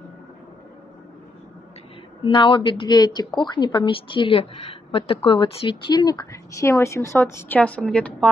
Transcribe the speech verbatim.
На обе две эти кухни поместили вот такой вот светильник семь восемьсот. Сейчас он где-то по